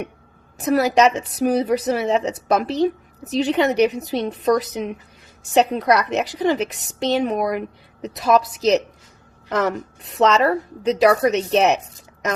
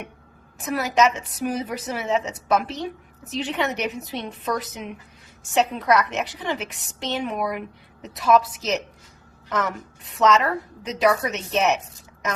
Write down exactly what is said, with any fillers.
something like that that's smooth versus something like that that's bumpy. It's usually kind of the difference between first and second crack. They actually kind of expand more, and the tops get um, flatter the darker they get.